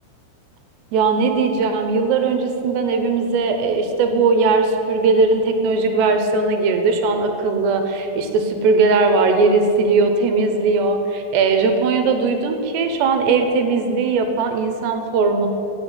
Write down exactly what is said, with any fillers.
Ya ne diyeceğim? Yıllar öncesinden evimize e, işte bu yer süpürgelerin teknolojik versiyonu girdi. Şu an akıllı işte süpürgeler var. Yeri siliyor, temizliyor. E, Japonya'da duydum ki şu an ev temizliği yapan insan formu